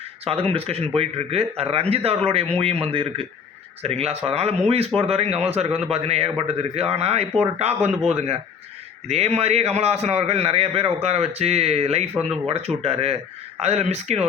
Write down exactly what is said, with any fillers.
So அதுக்கும் discussion போயிட்டுருக்கு. ரஞ்சித் அவர்களுடைய மூவியும் வந்து இருக்குது சரிங்களா. ஸோ அதனால் மூவிஸ் பொறுத்த வரைக்கும் கமல் சாருக்கு வந்து பார்த்திங்கன்னா ஏகப்பட்டது இருக்குது. ஆனால் இப்போ ஒரு டாக் வந்து போகுதுங்க, இதே மாதிரியே கமல்ஹாசன் அவர்கள் நிறைய பேரை உட்கார வச்சு லைஃப் வந்து உடச்சி விட்டார், அதில் மிஸ்கின்